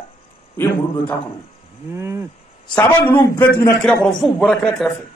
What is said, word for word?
u ye muru don ta kɔnɔ sahaba ninnu bɛɛ tuguna kira kɔrɔ f'u bɔra kira kɛrɛfɛ